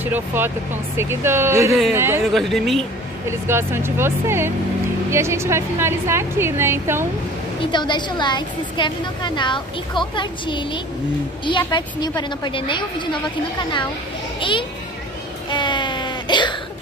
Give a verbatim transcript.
Tirou foto com os seguidores, eles, né? Eles gostam de mim? Eles gostam de você. E a gente vai finalizar aqui, né? Então... Então deixa o like, se inscreve no canal e compartilhe. Hum. E aperta o sininho para não perder nenhum vídeo novo aqui no canal. E... É...